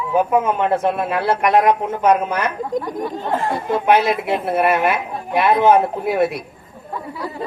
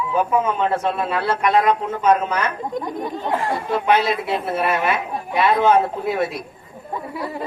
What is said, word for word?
ஒப்பங்க மாட்ட சொல்ல நல்ல கலரா பொண்ணு பாருங்கம்மா. இப்ப பைலட் கேட்டுங்கிறான், யாருவா அந்த புண்ணியவதி?